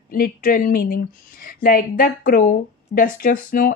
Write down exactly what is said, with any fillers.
literal meaning, like the crow, duster of snow,